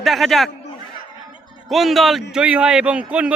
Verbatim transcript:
দেখা যাক কোন দল জয়ী হয় এবং কোন